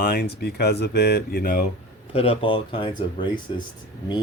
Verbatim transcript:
lines because of it, you know, put up all kinds of racist memes.